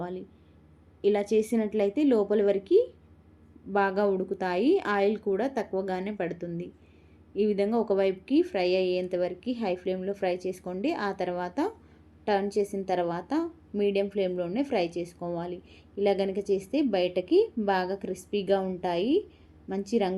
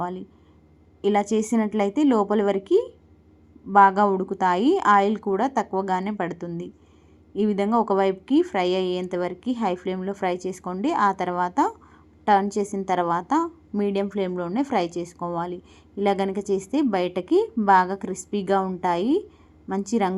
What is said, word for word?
ఇలా చేసినట్లయితే లోపల వరకు బాగా ఉడుకుతాయి, ఆయిల్ కూడా తక్కువగానే పడుతుంది. ఈ విధంగా ఒకవైపుకి ఫ్రై అయ్యేంత వరకు హై ఫ్లేమ్లో ఫ్రై చేసుకోండి. ఆ తర్వాత టర్న్ చేసిన తర్వాత మీడియం ఫ్లేమ్లోనే ఫ్రై చేసుకోవాలి. ఇలా కనుక చేస్తే బయటకి బాగా క్రిస్పీగా ఉంటాయి, మంచి రంగు